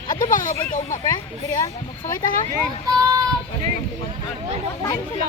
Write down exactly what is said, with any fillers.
Ato bang ngabot ka ugma, pre? Diri ah. Sabay ta ha.